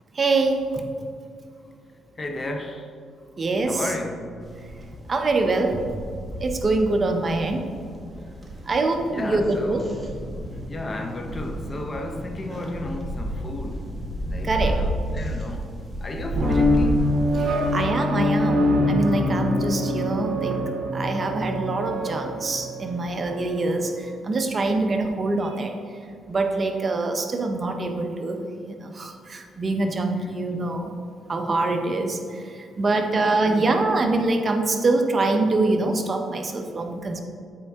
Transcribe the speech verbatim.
Hey, Hey there, how are yes, you? I'm very well. It's going good on my end. I hope you're Yeah, good too. so yeah, I'm good too. So I was thinking about, you know, some food. Like, uh, Correct. I don't know. Are you a food junkie? I am, I am. I mean, like, I'm just, you know, like, I have had a lot of junks in my earlier years. I'm just trying to get a hold on it. But, like, uh, still, I'm not able to, you know, being a junkie, you know, how hard it is. But, uh, yeah, I mean, like, I'm still trying to, you know, stop myself from consuming.